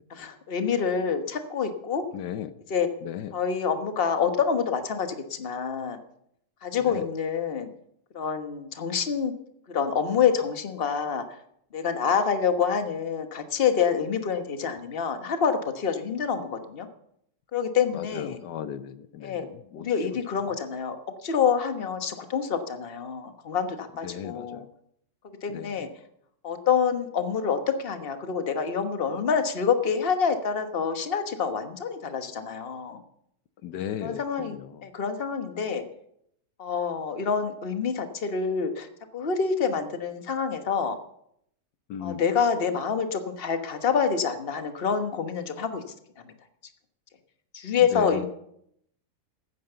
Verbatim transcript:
아 의미를 찾고 있고 네. 이제 네. 저희 업무가 어떤 업무도 마찬가지겠지만 가지고 네. 있는 그런 정신 그런 업무의 정신과 내가 나아가려고 하는 가치에 대한 의미 부여이 되지 않으면 하루하루 버티기가 좀 힘든 업무거든요. 그러기 맞아요. 때문에 아 네네. 예 네네. 우리가 모두들 일이 그런 그렇죠. 거잖아요. 억지로 하면 진짜 고통스럽잖아요. 건강도 네 나빠지고. 맞아요. 그렇기 때문에 네. 어떤 업무를 어떻게 하냐 그리고 내가 이 업무를 얼마나 즐겁게 하냐에 따라서 시너지가 완전히 달라지잖아요. 그런 네. 상황이 그럼요. 예 그런 상황인데 어 이런 의미 자체를 자꾸 흐리게 만드는 상황에서 어 음. '내가 내 마음을 쪼끔 잘 다잡아야 되지 않나.' 하는 그런 고민을 좀 하고 있으긴 합니다 지금 이제. 주위에서 이 네.